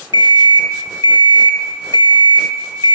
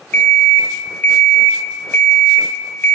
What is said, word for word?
(no speech)